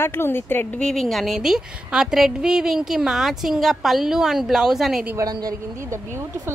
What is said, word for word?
అట్లా ఉంది thread weaving అనేది. ఆ థ్రెడ్ వీవింగ్ కి మ్యాచింగ్ గా పళ్ళు అండ్ బ్లౌజ్ అనేది ఇవ్వడం జరిగింది. The beautiful